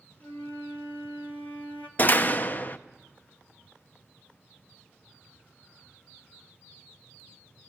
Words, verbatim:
(no speech)